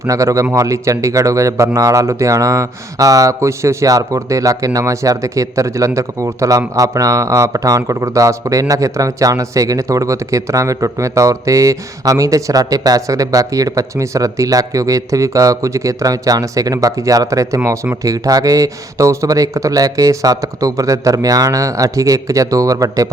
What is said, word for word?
ਨਗਰ ਹੋ ਗਿਆ, ਮੋਹਾਲੀ, ਚੰਡੀਗੜ੍ਹ ਹੋ ਗਿਆ, ਬਰਨਾਲਾ, ਲੁਧਿਆਣਾ, ਕੁਛ ਹੁਸ਼ਿਆਰਪੁਰ ਦੇ ਇਲਾਕੇ, ਨਵਾਂ ਸ਼ਹਿਰ ਦੇ ਖੇਤਰ, ਜਲੰਧਰ, ਕਪੂਰਥਲਾ, ਆਪਣਾ ਪਠਾਨਕੋਟ, ਗੁਰਦਾਸਪੁਰ, ਇਹਨਾਂ ਖੇਤਰਾਂ ਵਿੱਚ ਚਾਂਸ ਹੈਗੇ ਨੇ ਥੋੜ੍ਹੇ ਬਹੁਤ ਖੇਤਰਾਂ ਵਿੱਚ ਟੁੱਟਵੇਂ ਤੌਰ 'ਤੇ ਮੀਂਹ ਦੇ ਛਰਾਟੇ ਪੈ ਸਕਦੇ। ਬਾਕੀ ਜਿਹੜੇ ਪੱਛਮੀ ਸਰਹੱਦੀ ਇਲਾਕੇ ਹੋ ਗਏ ਇੱਥੇ ਵੀ ਕੁਝ ਖੇਤਰਾਂ ਵਿੱਚ ਚਾਂਸ ਹੈਗੇ ਨੇ। ਬਾਕੀ ਜ਼ਿਆਦਾਤਰ ਇੱਥੇ ਮੌਸਮ ਠੀਕ ਠਾਕ ਹੈ। ਤਾਂ ਉਸ ਤੋਂ ਬਾਅਦ ਇੱਕ ਤੋਂ ਲੈ ਕੇ ਸੱਤ ਅਕਤੂਬਰ ਦੇ ਦਰਮਿਆਨ ਠੀਕ ਹੈ ਇੱਕ ਜਾਂ ਦੋ ਵਾਰ ਵੱਡੇ